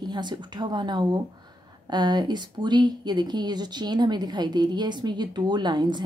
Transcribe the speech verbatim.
यहाँ से उठा हुआ ना हो। इस पूरी ये देखिए ये जो चेन हमें दिखाई दे रही है इसमें ये दो लाइंस हैं।